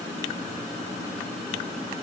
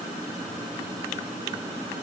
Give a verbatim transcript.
(no speech)